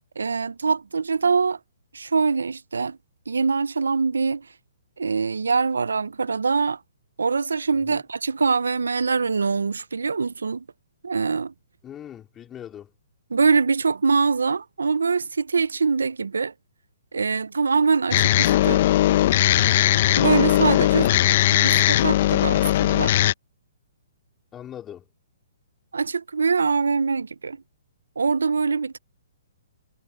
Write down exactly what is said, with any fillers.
E, tatlıcıda şöyle işte yeni açılan bir e, yer var Ankara'da. Orası Hı şimdi hı. açık A V M'ler ünlü olmuş biliyor musun? E, Hmm, bilmiyordum. Böyle birçok mağaza ama böyle site içinde gibi e, tamamen açık işte. Böyle sadece bir sokak var aslında. Anladım. Açık bir A V M gibi. Orada böyle bir